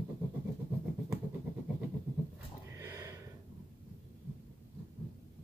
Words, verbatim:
(no speech)